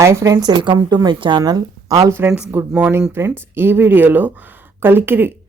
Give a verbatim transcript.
Hi friends, welcome to my channel. All friends, good morning friends. ఈ వీడియోలో కలికిరి